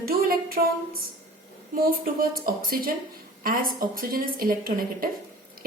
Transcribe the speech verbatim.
two electrons move towards oxygen. As oxygen is electronegative,